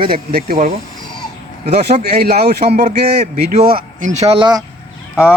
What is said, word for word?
দেখতে পারবো। দর্শক, এই লাউ সম্পর্কে ভিডিও ইনশাআল্লাহ